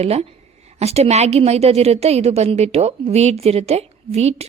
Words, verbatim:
ಇಲ್ಲ ಅಷ್ಟೇ. ಮ್ಯಾಗಿ ಮೈದಾದಿರುತ್ತೆ, ಇದು ಬಂದ್ಬಿಟ್ಟು ವೀಟ್ದಿರುತ್ತೆ. ವೀಟ್